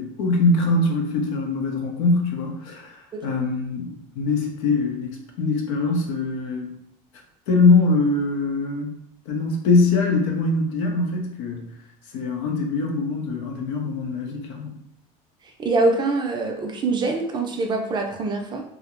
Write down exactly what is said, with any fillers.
aucune crainte sur le fait de faire une mauvaise rencontre, tu vois? OK. Hem, mais c'était une ex une expérience, heu, tellement, heu, tellement spéciale et tellement inoubliable, en fait, que c'est un des meilleurs moments de un des meilleurs moments de ma vie, clairement. Et il y a aucun, heu, aucune gêne quand tu les vois pour la première fois?